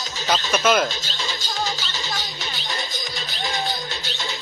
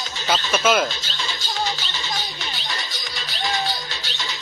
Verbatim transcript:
Kapp tol.